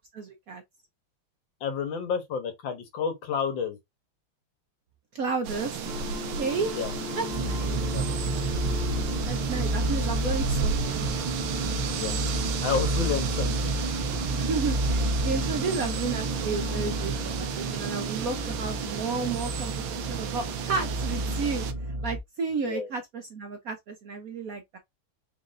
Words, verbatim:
What's with cats? I remembered for the cat. It's called Clouders. Clouders. Okay. Yeah. That's nice. At least I've learned something. Yeah. I also learned something. Okay, so this has been actually a very good conversation, and I would love to have more more conversation about cats with you. Like saying you're a cat person, I'm a cat person. I really like that.